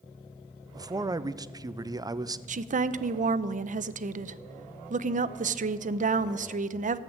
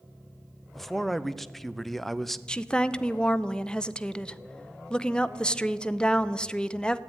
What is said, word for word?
Before I reached puberty, I was... She thanked me warmly and hesitated, looking up the street and down the street and ev-